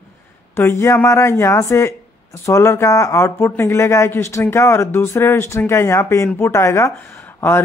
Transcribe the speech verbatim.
तो ये हमारा यहाँ से सोलर का आउटपुट निकलेगा एक स्ट्रिंग का, और दूसरे स्ट्रिंग का यहाँ पे इनपुट आएगा। और